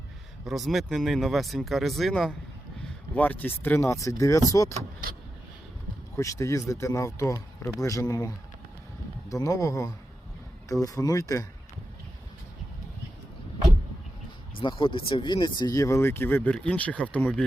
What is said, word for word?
Розмитнений, новесенька резина. Вартість тринадцять дев'ятсот. Хочете їздити на авто приближеному до нового, телефонуйте. Знаходиться в Вінниці, є великий вибір інших автомобілів.